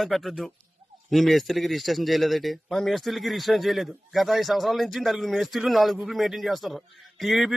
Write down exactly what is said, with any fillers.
పెట్టొద్దు. మీ మేస్త్రికి రిజిస్ట్రేషన్ చేయలేదండి? మా మేస్త్రికి రిజిస్ట్రేషన్ చేయలేదు. గత ఐదు సంవత్సరాల నుంచి నలుగురు మేస్త్రీలు నాలుగు గ్రూపులు మెయింటైన్ చేస్తారు. టీడీపీ